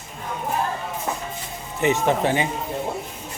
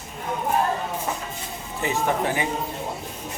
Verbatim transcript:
Taste of any.